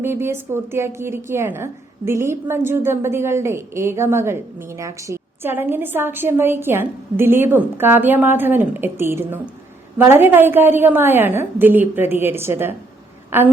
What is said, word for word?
B B S പൂർത്തിയാക്കിയിരിക്കുകയാണ് Dileep Manju ദമ്പതികളുടെ ഏക മകൾ മീനാക്ഷി. ചടങ്ങിന് സാക്ഷ്യം വഹിക്കാൻ ദിലീപും കാവ്യമാധവനും എത്തിയിരുന്നു. വളരെ വൈകാരികമായാണ് ദിലീപ് പ്രതികരിച്ചത്.